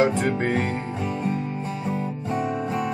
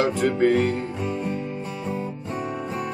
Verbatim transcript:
to be.